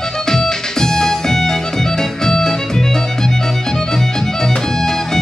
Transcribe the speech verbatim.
(no speech)